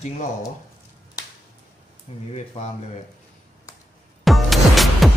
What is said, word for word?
จริงหรอไม่มีเวทฟาร์มเลย